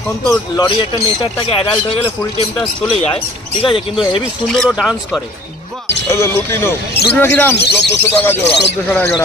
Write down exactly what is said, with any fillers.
এখন তো লরির একটা নেচার থাকে, অ্যাডাল্ট হয়ে গেলে ফুল টাইমটা চলে যায়, ঠিক আছে, কিন্তু হেভি সুন্দর ও ডান্স করে। লুটিনো লুটিনো কি দাম? চোদ্দশো টাকা জোড়া। চোদ্দশো টাকা জোড়া।